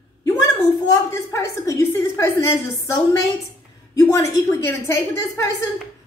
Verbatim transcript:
You want to move forward with this person because you see this person as your soulmate. You want to equally give and take with this person.